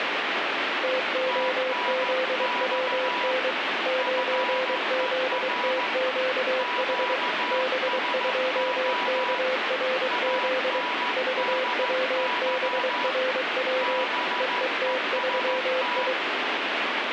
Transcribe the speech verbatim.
(no speech)